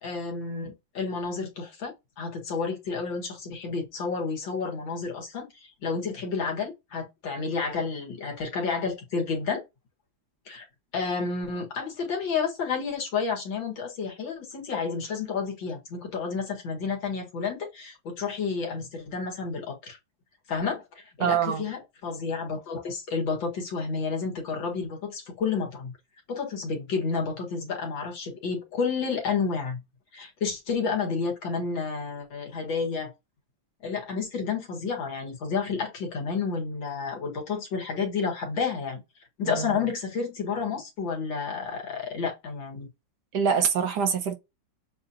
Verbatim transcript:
آمم، المناظر تحفة، هتتصوّري كتير أوي لو أنتِ شخص بيحب يتصوّر ويصوّر مناظر أصلًا، لو أنتِ بتحبي العَجَل هتعملي عَجَل هتركبي عَجَل كتير جدًا. آمم، أمستردام هي بس غالية شوية عشان هي منطقة سياحية، بس أنتِ عادي مش لازم تقعدي فيها، أنتِ ممكن تقعدي مثلًا في مدينة تانية في هولندا وتروحي أمستردام مثلًا بالقطر، فاهمة؟ الأكل اه. فيها فظيع، بطاطس البطاطس وهمية، لازم تجرّبي البطاطس في كل مطعم، بطاطس بالجبنة، بطاطس بقى ما أعرفش بإيه، بكل الأنواع. تشتري بقى ميداليات كمان آه، هدايا. لأ أمستردام فظيعة، يعني فظيعة في الأكل كمان وال والبطاطس والحاجات دي لو حاباها يعني. أنتِ أصلًا مم. عمرِك سافرتِ برّه مصر والّا لأ يعني؟ لا الصراحة ما سافرت